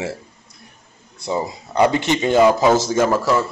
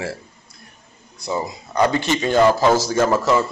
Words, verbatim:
So I'll be keeping y'all posted. Got my concrete